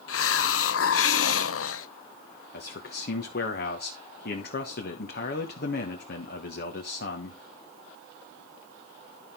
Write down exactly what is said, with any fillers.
As for Kasim's warehouse, he entrusted it entirely to the management of his eldest son.